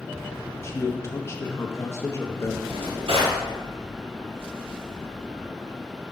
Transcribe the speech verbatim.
She had touched her passage of death.